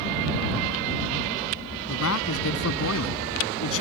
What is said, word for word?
The rack is good for boiling.